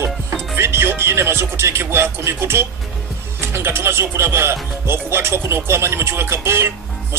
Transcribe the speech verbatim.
video yine mazoko tekebwa ku mikutu nga tumaze okulaba okubwatwa kuno okwamanyi mu kiweka ball